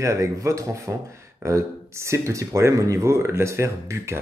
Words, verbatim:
avec votre enfant euh, ces petits problèmes au niveau de la sphère buccale.